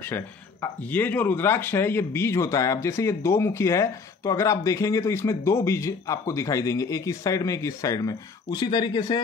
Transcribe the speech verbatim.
है। ये जो रुद्राक्ष है ये बीज होता है। अब जैसे ये दो मुखी है तो अगर आप देखेंगे तो इसमें दो बीज आपको दिखाई देंगे, एक इस साइड में एक इस साइड में। उसी तरीके से